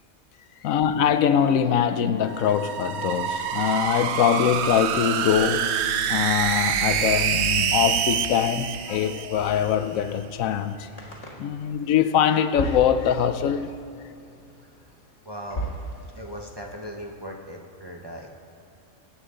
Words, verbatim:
Uh, I can only imagine the crowds for those. Uh, I'd probably try to go uh, at an off-peak time if I ever get a chance. Mm, do you find it worth the hustle? Well, it was definitely worth it per dive.